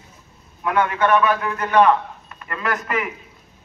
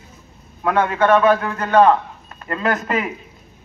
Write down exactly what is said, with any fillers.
మన వికారాబాద్ జిల్లా ఎంఎస్పీ